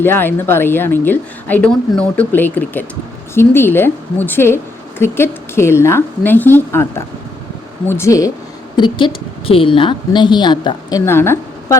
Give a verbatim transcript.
ഇല്ല എന്ന് പറയുകയാണെങ്കിൽ I don't know to play cricket. ഹിന്ദിയിൽ മുझे ക്രിക്കറ്റ് ഖേൽന നഹി ആത്ത, മുझे ക്രിക്കറ്റ് ഖേൽന നഹി ആത്ത എന്നാണ്